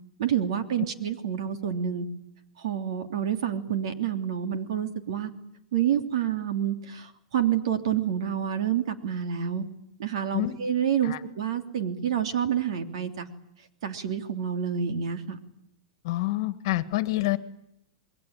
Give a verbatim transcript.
มันถือว่าเป็นชีวิตของเราส่วนหนึ่ง พอเราได้ฟังคุณแนะนำเนาะ มันก็รู้สึกว่า เฮ้ย ความ ความเป็นตัวตนของเราอะเริ่มกลับมาแล้วนะคะ เรอาืไม ม่ได้ครู้่ะ สึกว่า สิ่งที่เราชอบมันหายไปจาก จากชีวิตของเราเลย อย่างเงี้ยค่ะ อ๋อ ค่ะ ก็ดีเลย